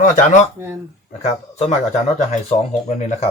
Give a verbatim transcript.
อาจารย์เนาะนะครับส่วนมากอาจารย์เนาะจะให้สองหกแบบนี้นะครับ